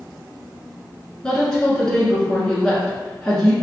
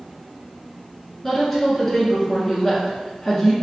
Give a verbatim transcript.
Not until the day before he left had you